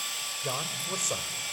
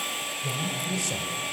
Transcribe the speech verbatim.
John Forsyth.